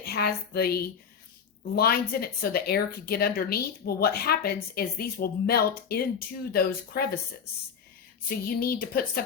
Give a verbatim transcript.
has the lines in it so the air could get underneath. Well, what happens is these will melt into those crevices. So you need to put something